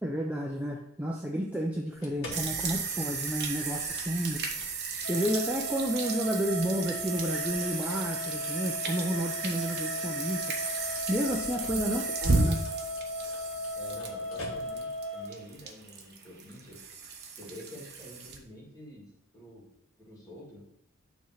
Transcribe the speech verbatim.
É verdade, né? Nossa, é gritante a diferença, né? Como é que pode, né? Um negócio assim. Eu vejo até quando vem os jogadores bons aqui no Brasil, Neymar, por exemplo, como o Ronaldo Fenômeno do Corinthians. Mesmo assim a coisa não para, né? É, não, também ali, né, no Corinthians, você vê que acho que é simplesmente pro, pros outros,